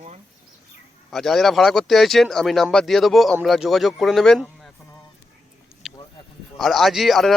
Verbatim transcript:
আর যারা যারা ভাড়া করতে চাইছেন আমি নাম্বার দিয়ে দেবো, আপনারা যোগাযোগ করে নেবেন। আর আজই আরেনা